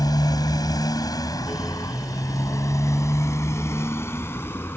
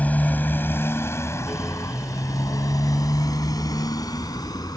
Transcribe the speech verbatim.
(no speech)